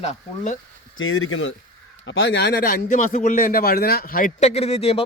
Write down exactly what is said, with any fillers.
Full ചെയ്തിരിക്കുന്നത്. അപ്പോൾ ഞാനൊരു അഞ്ച് മാസത്തിനുള്ളിൽ എൻ്റെ വഴുതന ഹൈടെക് രീതി ചെയ്യുമ്പോൾ